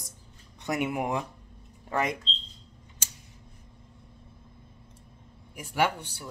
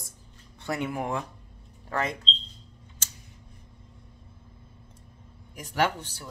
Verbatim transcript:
plenty more, right? It's levels to it.